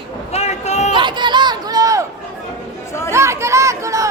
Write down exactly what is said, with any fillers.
Dai che l'angolo! Dai che l'angolo!